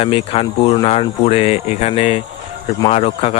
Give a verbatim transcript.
আমি খানপুর নারায়ণপুরে এখানে মা রক্ষা